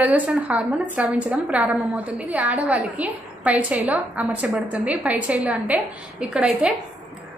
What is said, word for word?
Progesterone hormone స్రవించడం ప్రారంభమవుతుంది. ఇది ఆడవాళ్ళకి పై చేయిలో అమర్చబడుతుంది. పై చేయిలో అంటే ఇక్కడైతే